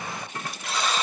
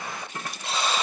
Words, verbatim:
(no speech)